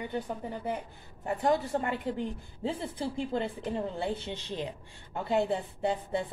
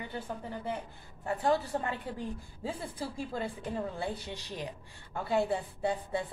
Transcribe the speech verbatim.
or something of that. So I told you somebody could be, this is two people that's in a relationship, okay, that's that's that's